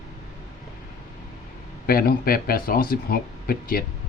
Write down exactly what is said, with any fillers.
แปดหนึ่งแปดแปดสองสิบหกเป็นเจ็ด